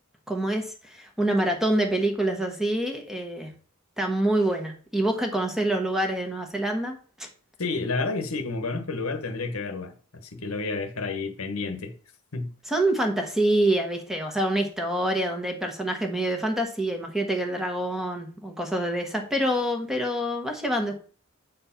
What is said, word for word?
Como es una maratón de películas así, eh, está muy buena. ¿Y vos que conocés los lugares de Nueva Zelanda? Sí, la verdad que sí, como conozco el lugar tendría que verla, así que lo voy a dejar ahí pendiente. Son fantasía, ¿viste? O sea, una historia donde hay personajes medio de fantasía. Imagínate que el dragón o cosas de esas, pero, pero va llevando.